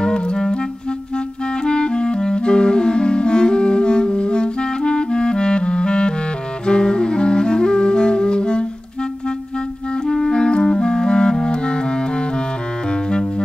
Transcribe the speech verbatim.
(no speech)